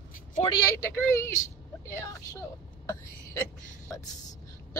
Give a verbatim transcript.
forty-eight degrees. Yeah, so let's